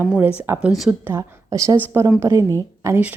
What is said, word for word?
त्यामुळेच आपण सुद्धा अशाच परंपरेने आणि